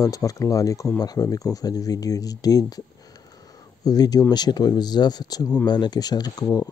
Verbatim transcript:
تبارك الله عليكم، مرحبا بكم في هذا الفيديو جديد. الفيديو ماشي طويل بزاف، تشوفوا معنا كيفاش نركبوا